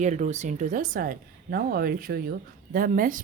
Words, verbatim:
roots into the soil. Now I will show you the mesh